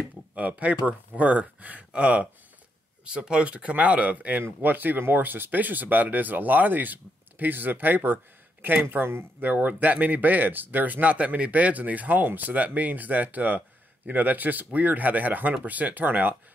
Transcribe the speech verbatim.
uh, paper were uh, supposed to come out of. And what's even more suspicious about it is that a lot of these pieces of paper came from, there were that many beds. There's not that many beds in these homes. So that means that, uh, you know, that's just weird how they had one hundred percent turnout.